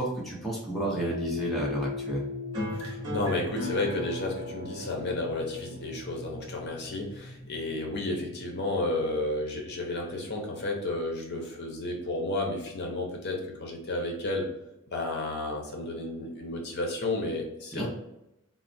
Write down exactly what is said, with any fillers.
que tu penses pouvoir réaliser là, à l'heure actuelle? Non, mais écoute, c'est vrai que déjà, ce que tu me dis, ça m'aide à relativiser des choses, hein, donc je te remercie. Et oui, effectivement, euh, j'ai- j'avais l'impression qu'en fait, euh, je le faisais pour moi, mais finalement, peut-être que quand j'étais avec elle, ben, ça me donnait une, une motivation, mais c'est Bien.